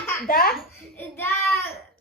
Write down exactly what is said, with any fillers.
The? The